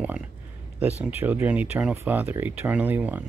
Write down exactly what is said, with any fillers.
One. Listen, children, eternal Father, eternally one.